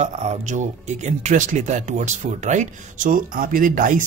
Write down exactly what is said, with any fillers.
जो एक इंटरेस्ट लेता है टुवर्ड्स फूड, राइट। सो आप यदि ढाई